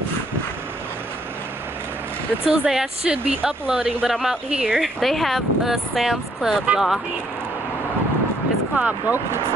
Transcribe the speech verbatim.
The Tuesday I should be uploading, but I'm out here. They have a Sam's Club, y'all. It's called Boku.